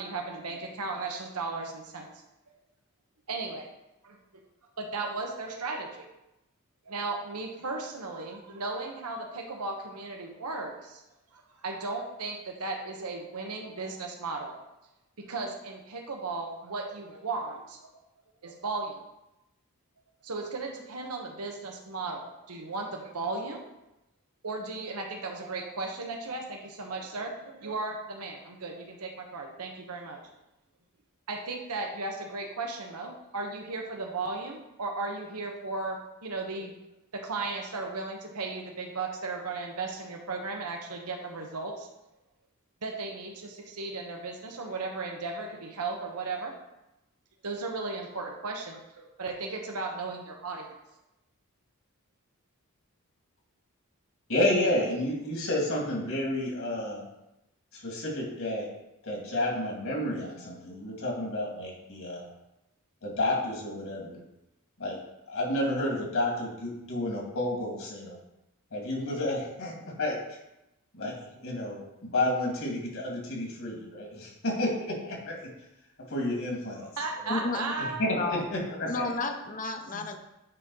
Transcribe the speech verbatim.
you have in a bank account, and that's just dollars and cents. Anyway, but that was their strategy. Now, me personally, knowing how the pickleball community works, I don't think that that is a winning business model. Because in pickleball, what you want is volume. So it's going to depend on the business model. Do you want the volume? Or do you, and I think that was a great question that you asked. Thank you so much, sir. You are the man. I'm good. You can take my card. Thank you very much. I think that you asked a great question, Mo. Are you here for the volume, or are you here for, you know, the, the clients that are willing to pay you the big bucks that are going to invest in your program and actually get the results that they need to succeed in their business or whatever endeavor, it could be health or whatever? Those are really important questions, but I think it's about knowing your audience. Yeah, yeah, and you, you said something very uh, specific that that jogged my memory on something. You were talking about like the uh, the doctors or whatever. Like, I've never heard of a doctor do, doing a BOGO sale. Have you looked at like like you know, buy one titty get the other titty free, right? For your implants. no, no, not not not a